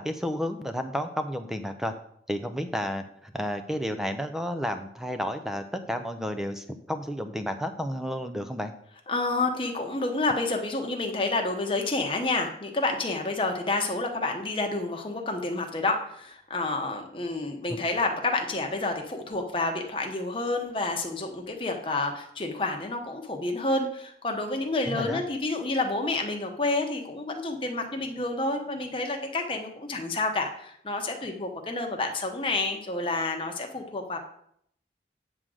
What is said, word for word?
cái xu hướng là thanh toán không dùng tiền mặt rồi, thì không biết là, à, cái điều này nó có làm thay đổi là tất cả mọi người đều s không sử dụng tiền mặt hết không luôn được không bạn? Ờ, thì cũng đúng là bây giờ ví dụ như mình thấy là đối với giới trẻ á nha, những các bạn trẻ bây giờ thì đa số là các bạn đi ra đường và không có cầm tiền mặt rồi đó. Ờ, ừm, mình thấy là các bạn trẻ bây giờ thì phụ thuộc vào điện thoại nhiều hơn và sử dụng cái việc, ờ, chuyển khoản ấy nó cũng phổ biến hơn. Còn đối với những người Đúng rồi lớn đó. á, thì ví dụ như là bố mẹ mình ở quê á, thì cũng vẫn dùng tiền mặt như bình thường thôi. Và mình thấy là cái cách này nó cũng chẳng sao cả, nó sẽ tùy thuộc vào cái nơi mà bạn sống này, rồi là nó sẽ phụ thuộc vào